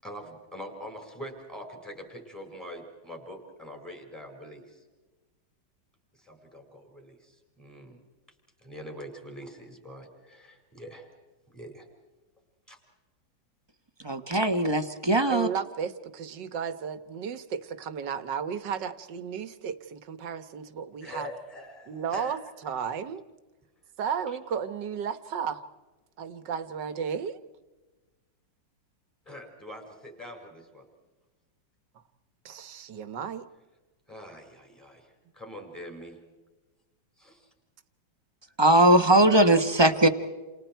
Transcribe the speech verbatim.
And, I've, and, I, and I swear I can take a picture of my, my book and I'll write it down, release. It's something I've got to release. Mm. And the only way to release it is by, yeah, yeah, yeah. Okay, let's go. I love this because you guys are, new sticks are coming out now. We've had actually new sticks in comparison to what we had last time. So we've got a new letter. Are you guys ready? Do I have to sit down for this one? You might. Ay, ay, ay. Come on, dear me. Oh, hold on a second.